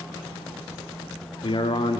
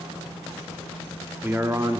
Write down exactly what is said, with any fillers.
We are on